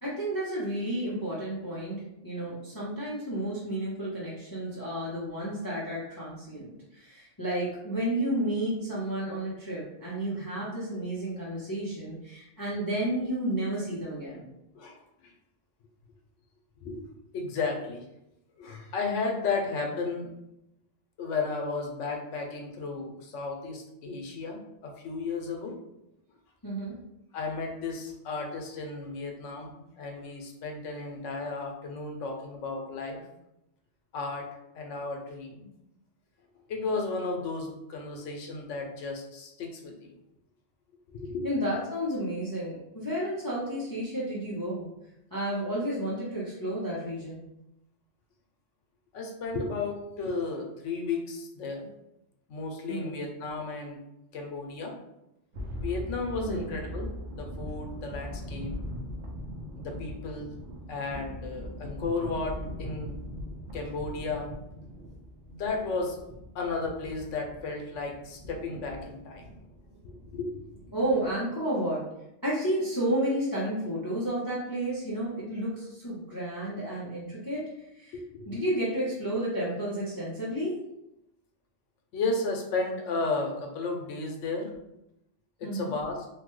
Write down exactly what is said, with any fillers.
I think that's a really important point. You know, sometimes the most meaningful connections are the ones that are transient. Like when you meet someone on a trip and you have this amazing conversation, and then you never see them again. Exactly. I had that happen when I was backpacking through Southeast Asia a few years ago. Hmm. I met this artist in Vietnam and we spent an entire afternoon talking about life, art, and our dream. It was one of those conversations that just sticks with you. And that sounds amazing. Where in Southeast Asia did you go? I've always wanted to explore that region. I spent about uh, three weeks there, mostly in Hmm. Vietnam and Cambodia. Vietnam was incredible, the food, the landscape, the people, and uh, Angkor Wat in Cambodia. That was another place that felt like stepping back in time. Oh, Angkor Wat. I've seen so many stunning photos of that place. You know, it looks so grand and intricate. Did you get to explore the temples extensively? Yes, I spent a couple of days there. It's a Mm-hmm. vast